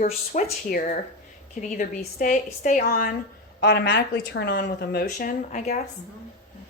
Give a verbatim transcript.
Your switch here can either be stay stay on, automatically turn on with a motion, I guess. Mm-hmm.